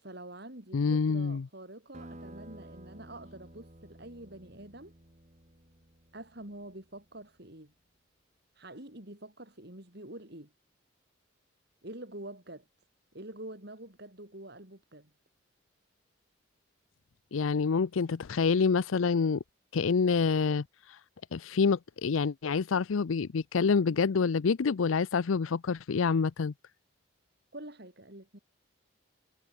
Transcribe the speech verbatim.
فلو عندي قدرة إمم. خارقة أتمنى إن أنا أقدر أبُص لأي بني آدم أفهم هو بيفكّر في إيه، حقيقي بيفكّر في إيه مش بيقول إيه، إيه اللي جوّاه بجد، إيه اللي جوّه دماغه بجد وجوّه قلبه بجد. يعني ممكن تتخيلي مثلا كأن في مق... يعني عايز تعرفي هو بي... بيتكلم بجد ولا بيكذب، ولا عايز تعرفي هو بيفكر في ايه عامة؟ كل حاجة الاتنين.